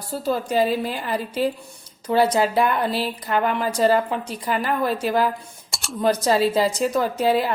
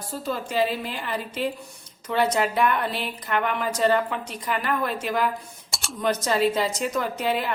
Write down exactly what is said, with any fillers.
તો અત્યારે મેં આ રીતે થોડા જાડા અને ખાવામાં જરા પણ તીખા ના હોય તેવા મરચાં લીધા છે। તો અત્યારે